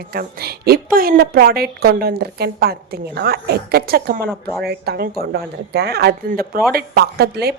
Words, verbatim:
இப்போ என்ன ப்ராடக்ட் கொண்டு வந்திருக்கேன்னு பார்த்தீங்கன்னா எக்கச்சக்கமான ப்ராடக்ட் தாங்க கொண்டு வந்திருக்கேன். அது இந்த ப்ராடக்ட் பக்கத்துலேயே